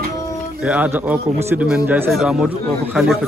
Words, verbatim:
e aada o ko musidɗo men Ndiaye Saydou Amadou o ko khalifa